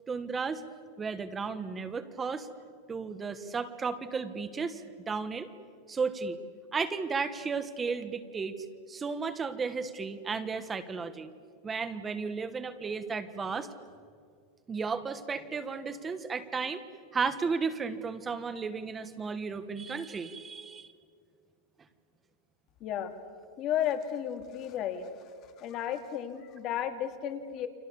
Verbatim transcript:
tundras where the ground never thaws to the subtropical beaches down in Sochi. I think that sheer scale dictates so much of their history and their psychology. When when you live in a place that vast, your perspective on distance at time has to be different from someone living in a small European country. Yeah, you are absolutely right. And I think that distance creates